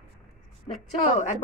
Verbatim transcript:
দেখছো?